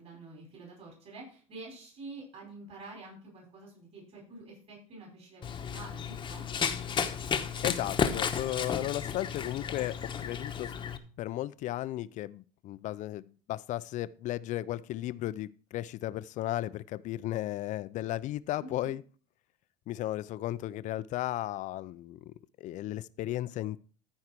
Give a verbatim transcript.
danno il filo da torcere, riesci ad imparare anche qualcosa su di te, cioè tu effettui una crescita personale, no? Esatto, eh, nonostante comunque ho creduto per molti anni che bas- bastasse leggere qualche libro di crescita personale per capirne della vita, poi mi sono reso conto che in realtà mm, eh, l'esperienza in